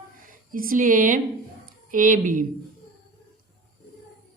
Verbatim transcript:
इसलिए A B